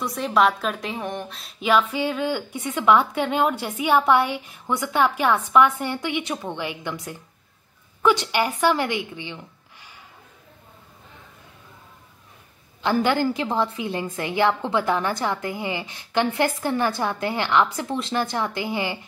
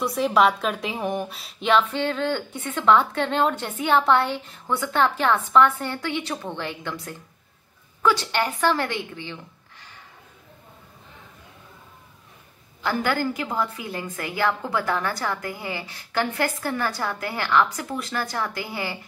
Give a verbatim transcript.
से बात करते हो या फिर किसी से बात कर रहे हैं और जैसे ही आप आए, हो सकता है आपके आसपास हैं, तो ये चुप होगा एकदम से। कुछ ऐसा मैं देख रही हूँ। अंदर इनके बहुत फीलिंग्स है, ये आपको बताना चाहते हैं, कन्फेस करना चाहते हैं, आपसे पूछना चाहते हैं